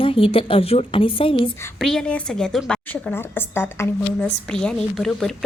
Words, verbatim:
नाही तर अर्जुन आणि शैलीज प्रियाला या सगळ्यातून बाहेर शकणार असतात आणि म्हणूनच प्रियाने बरोबर